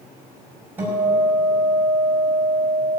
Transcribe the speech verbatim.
(no speech)